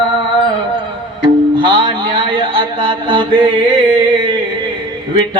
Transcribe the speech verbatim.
हा न्याय आता तू दे विठ्ठल